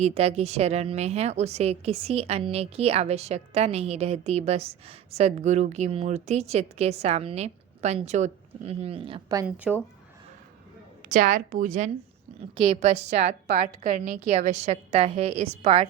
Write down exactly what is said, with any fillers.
गीता की शरण में है उसे किसी अन्य की आवश्यकता नहीं रहती। बस सद्गुरु की मूर्ति चित्त के सामने पंचो पंचोपचार पूजन के पश्चात पाठ करने की आवश्यकता है। इस पाठ